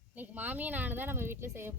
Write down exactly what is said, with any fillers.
இன்றைக்கி மாமியும் நானும் தான் நம்ம வீட்டில் செய்ய